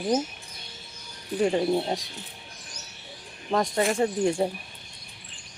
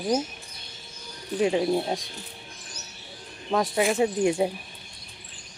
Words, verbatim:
বেরোয় নিয়ে আসি, মাছটার কাছে দিয়ে যায়।